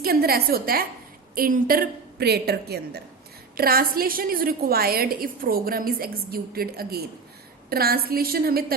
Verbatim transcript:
के अंदर ऐसे होता है इंटरप्रेटर के अंदर। Translation is required if programme is executed again. Translation हमें